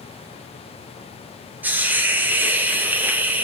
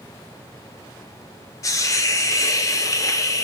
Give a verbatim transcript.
(no speech)